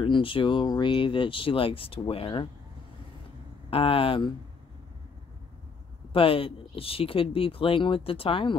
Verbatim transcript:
certain jewelry that she likes to wear. Um, but she could be playing with the timeline.